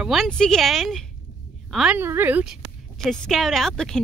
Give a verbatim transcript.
Once again, en route to scout out the